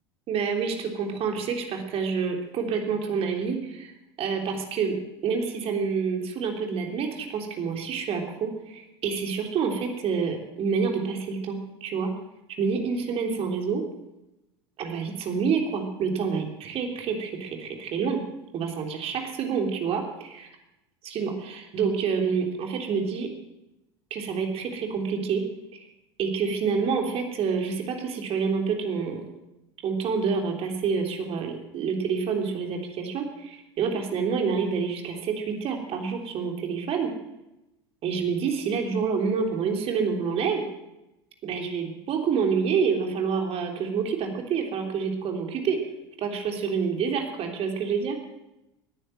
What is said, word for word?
Bah, oui, je te comprends. Tu sais que je partage, heu, complètement ton avis, heu, parce que même si ça me saoule un peu de l'admettre, je pense que moi aussi je suis accro et c'est surtout en fait, heu, une manière de passer le temps, tu vois? Je me dis: «Une semaine sans réseau, on va vite s'ennuyer quoi. Le temps va être très, très, très, très, très, très long. On va sentir chaque seconde», tu vois? Excuse-moi. Donc hem, en fait, je me dis que ça va être très, très compliqué et que finalement, en fait, heu, je sais pas toi si tu regardes un peu ton ton temps d'heures passées, heu, sur, heu, le téléphone ou sur les applications, mais moi personnellement, il m'arrive d'aller jusqu'à sept huit heures par jour sur mon téléphone et je me dis: «Si là, du jour au lendemain, pendant une semaine, on me l'enlève, bah, je vais beaucoup m'ennuyer et il va falloir, heu, que je m'occupe à côté, il va falloir que j'ai de quoi m'occuper. Faut pas que je sois sur une île déserte quoi», tu vois ce que je veux dire?